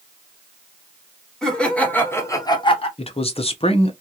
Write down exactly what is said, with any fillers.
It was the spring